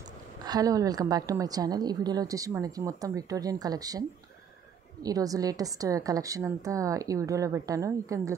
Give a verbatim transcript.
Hello welcome back to my channel. ఈ వీడియోలో వచ్చేసి మనకి మొత్తం విక్టోరియన్ కలెక్షన్, ఈరోజు లేటెస్ట్ కలెక్షన్ అంతా ఈ వీడియోలో పెట్టాను. ఇక ఇందులో